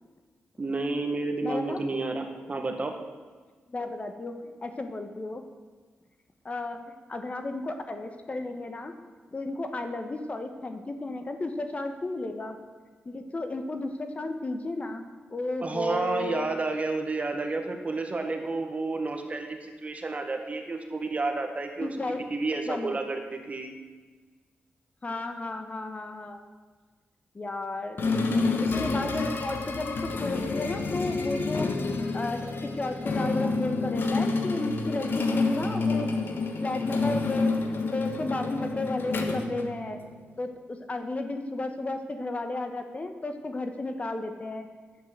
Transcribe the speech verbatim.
नहीं, मेरे मैं दिमाग में तो बताऊं? नहीं आ रहा। हाँ बताओ। मैं बताती हूँ। ऐसे बोलती हूँ, अ, अगर आप इनको अरेस्ट कर लेंगे ना, तो इनको I love you sorry thank you कहने का दूसरा चांस नहीं मिलेगा। ये तो इनको दूसरा चांस दीजिए ना। ओहो। हाँ याद आ गया, मुझे याद आ गया। फिर पुलिस वाले को वो नॉस्टैल्जिक सिचुएशन आ जाती है कि उसको भी याद आता है कि उसकी बीवी ऐसा एग्जैक्टली। बोला करती थी। हाँ हाँ हाँ हाँ हाँ। यार, उसके बाद वो स्पॉट पे जब उसको छोड़ती है ना, तो वो जो सिक्योरिटी गार्ड वाला फोन कर देता है कि उसकी लड़की को ना वो फ्लैट नंबर दो सौ बावन बटे वाले के कमरे में है। तो उस अगले दिन सुबह सुबह उसके घर वाले आ जाते हैं, तो उसको घर से निकाल देते हैं।